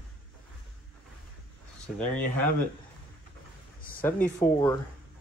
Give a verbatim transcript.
So there you have it. seventy-four